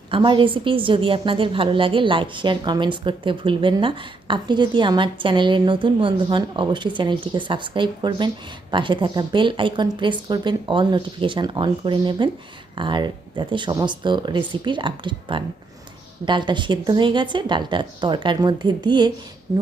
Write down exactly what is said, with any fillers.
আমার রেসিপিস যদি আপনাদের ভালো লাগে লাইক শেয়ার কমেন্টস করতে ভুলবেন না। আপনি যদি আমার চ্যানেলের নতুন বন্ধু হন অবশ্যই চ্যানেলটিকে সাবস্ক্রাইব করবেন, পাশে থাকা বেল আইকন প্রেস করবেন, অল নোটিফিকেশান অন করে নেবেন আর যাতে সমস্ত রেসিপির আপডেট পান। ডালটা সেদ্ধ হয়ে গেছে, ডালটা তরকার মধ্যে দিয়ে